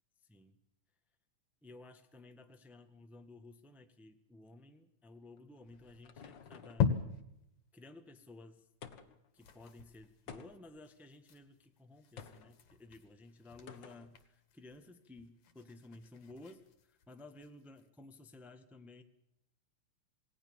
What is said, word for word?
sim. E eu acho que também dá pra chegar na conclusão do Rousseau, né? Que o homem é o lobo do homem. Então a gente acaba criando pessoas que podem ser boas, mas eu acho que a gente mesmo que corrompe, assim, né? Eu digo, a gente dá luz a crianças que potencialmente são boas, mas nós mesmos, como sociedade, também